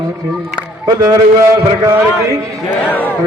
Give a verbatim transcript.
सरकार की